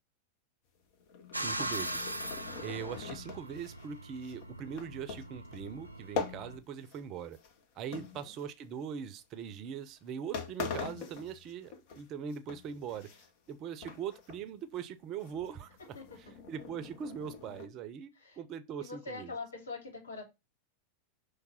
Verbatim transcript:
cinco vezes. Eh, eu assisti cinco vezes, porque o primeiro dia eu assisti com um primo, que veio em casa, depois ele foi embora. Aí passou acho que dois, três dias, veio outro primo em casa, também assisti, e também depois foi embora. Depois assisti com outro primo, depois assisti com meu vô, e depois assisti com os meus pais, aí completou E cinco você é aquela vezes. pessoa que decora